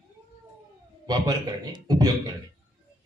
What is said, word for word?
वापर करणे, उपयोग करणे.